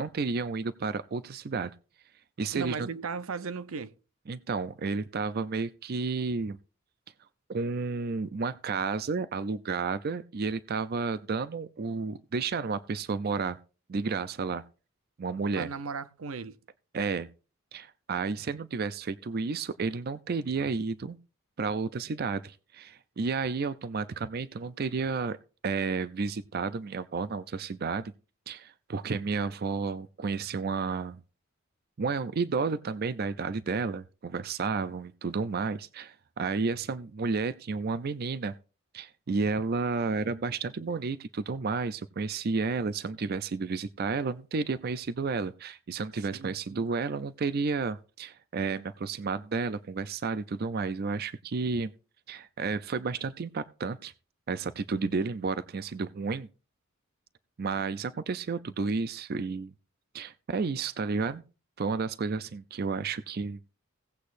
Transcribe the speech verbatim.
não teriam ido para outra cidade. E Não, mas seriam, ele tava fazendo o quê? então, ele estava meio que com uma casa alugada e ele estava dando o, deixando uma pessoa morar de graça lá, uma Pra mulher. namorar com ele. É. Aí, se ele não tivesse feito isso, ele não teria ido para outra cidade. E aí, automaticamente, eu não teria é, visitado minha avó na outra cidade, porque minha avó conhecia uma, uma idosa também da idade dela, conversavam e tudo mais. Aí, essa mulher tinha uma menina e ela era bastante bonita e tudo mais. Eu conheci ela, se eu não tivesse ido visitar ela, eu não teria conhecido ela. E se eu não tivesse Sim. conhecido ela, eu não teria é, me aproximado dela, conversado e tudo mais. Eu acho que é, foi bastante impactante essa atitude dele, embora tenha sido ruim, mas aconteceu tudo isso e é isso, tá ligado? Foi uma das coisas assim que eu acho que